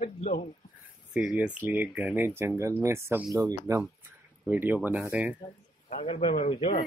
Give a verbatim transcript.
Seriously एक घने जंगल में सब लोग एकदम वीडियो बना रहे हैं।